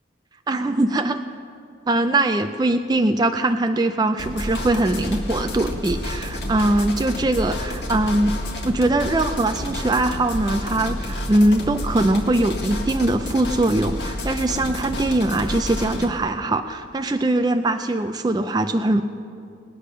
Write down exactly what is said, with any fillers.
啊，那呃，那也不一定，要看看对方是不是会很灵活躲避。嗯，就这个，嗯，我觉得任何兴趣爱好呢，它嗯都可能会有一定的副作用，但是像看电影啊这些这样就还好，但是对于练巴西柔术的话就很